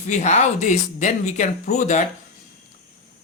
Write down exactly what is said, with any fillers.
we have this, then we can prove that